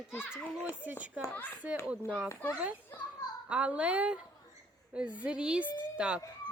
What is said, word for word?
Волоссячка все однакове, але зріст так.